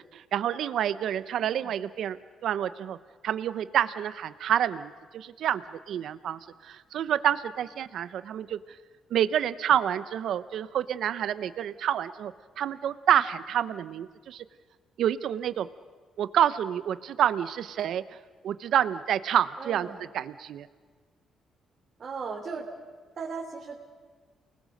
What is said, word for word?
然后另外一个人唱了另外一个段段落之后，他们又会大声的喊他的名字，就是这样子的应援方式。所以说当时在现场的时候，他们就每个人唱完之后，就是后街男孩的每个人唱完之后，他们都大喊他们的名字，就是有一种那种我告诉你，我知道你是谁，我知道你在唱这样子的感觉。哦，就大家其实